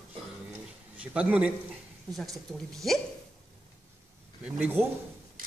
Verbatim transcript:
J'ai pas de monnaie. Nous acceptons les billets. Même les gros.